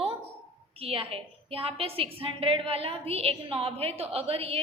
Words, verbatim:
किया है। यहाँ पे सिक्स हंड्रेड वाला भी एक नॉब है, तो अगर ये